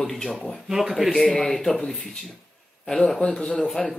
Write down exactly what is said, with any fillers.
di gioco è, non l'ho capito, perché è troppo difficile. Allora cosa devo fare?